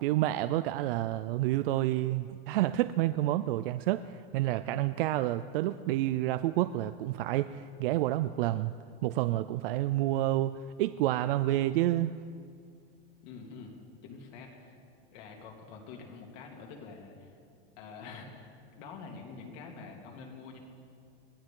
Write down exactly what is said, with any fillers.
kiểu, mẹ với cả là người yêu tôi khá là thích mấy cái món đồ trang sức, nên là khả năng cao là tới lúc đi ra Phú Quốc là cũng phải ghé qua đó một lần. Một phần là cũng phải mua ít quà mang về chứ. Ừ, ừ, chính xác. À, còn còn tôi nhận một cái nữa, tức là ờ, đó là những những cái mà ông nên mua nha.